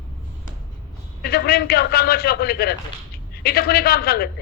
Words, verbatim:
तिथं प्रेम कामाशिवाय कोणी करत नाही, इथं कोणी काम सांगत नाही.